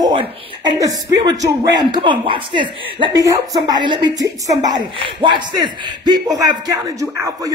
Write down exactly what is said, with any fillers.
and the spiritual realm. Come on, watch this. Let me help somebody. Let me teach somebody. Watch this. People have counted you out for your